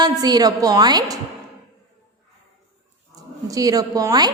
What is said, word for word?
zero point zero point